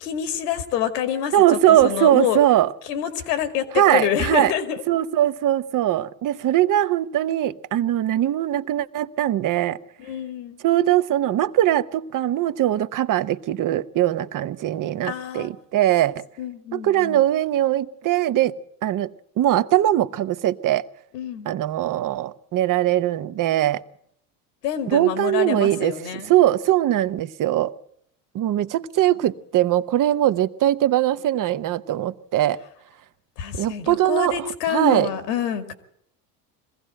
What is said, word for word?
気にしだすと分かります。そうちょっとそうそのそうもうそう。気持ちからやってくはい、る。はい、そうそうそうそう。で、それが本当にあの何もなくなったんで、うん。ちょうどその枕とかもちょうどカバーできるような感じになっていああ、て、うんうん枕の上に置いて、で、あの、もう頭もかぶせて、うん。うん。あの寝られるんで、全部防寒にも守られまいいですし、すよね。そう、そうなんですよ。もうめちゃくちゃよくって、もうこれもう絶対手放せないなと思って、確かによっぽ旅行でどの、使うのは、はい、うん、